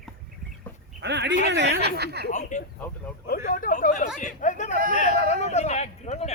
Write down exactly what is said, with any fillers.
Anna அடிங்கண்ணே. Out out out out out.